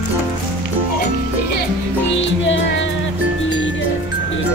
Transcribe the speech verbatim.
Ida, Ida, Ida.